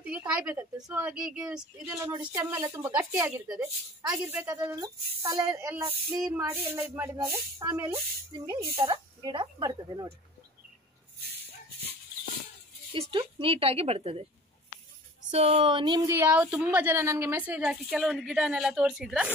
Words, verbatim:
ಕಾಯ್ಬೇಕಾಗ್ತದೆ. So ಹಾಗೆ ಈಗ ಇದೆಲ್ಲ ನೋಡಿ ಸ್ಟೆಮ್ ಎಲ್ಲ ತುಂಬಾ ಗಟ್ಟಿಯಾಗಿರ್ತದೆ. ಹಾಗಿರ್ಬೇಕಾದ್ರೆ ಅದನ್ನು ತಲೆ ಎಲ್ಲ ಕ್ಲೀನ್ ಮಾಡಿ ಎಲ್ಲ ಇದು ಮಾಡಿದಾಗ ಆಮೇಲೆ ನಿಮ್ಗೆ ಈ ತರ ಗಿಡ ಬರ್ತದೆ. ನೋಡಿ ಇಷ್ಟು ನೀಟಾಗಿ ಬರ್ತದೆ. ಸೊ ನಿಮ್ಗೆ ಯಾವ ತುಂಬಾ ಜನ ನನಗೆ ಮೆಸೇಜ್ ಹಾಕಿ ಕೆಲವೊಂದು ಗಿಡನೆಲ್ಲ ತೋರಿಸಿದ್ರ